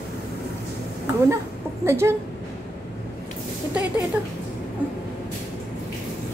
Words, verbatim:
Go na. Pop na dyan. Ito, ito, ito.